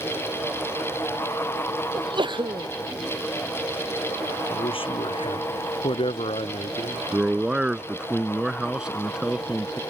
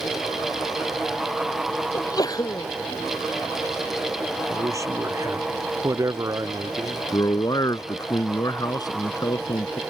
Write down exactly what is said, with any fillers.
Whatever I may do. There are wires between your house and the telephone